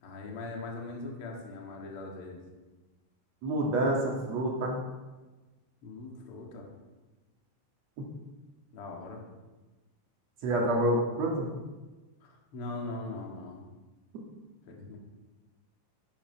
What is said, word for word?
Aí mais, mais ou menos o que assim, a maioria das vezes? Mudança, fruta. Hum, fruta. Da hora. Você já trabalhou com fruta? Não, não, não, não.